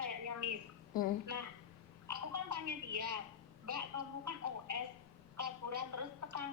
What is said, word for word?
kayaknya Miss. Hmm. Nah, aku kan tanya dia, Mbak, kamu kan O S, kaburan terus tekan